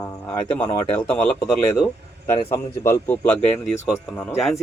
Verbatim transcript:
అయితే మనం అటు వెళ్తాం వల్ల కుదరలేదు. దానికి సంబంధించి బల్బు ప్లగ్ అయినా తీసుకొస్తున్నాను. ఝాన్సీ